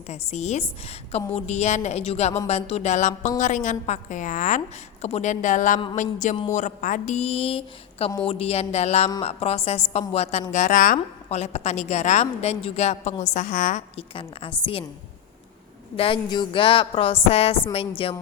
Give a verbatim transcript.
tesis, kemudian juga membantu dalam pengeringan pakaian, kemudian dalam menjemur padi, kemudian dalam proses pembuatan garam oleh petani garam dan juga pengusaha ikan asin, dan juga proses menjemur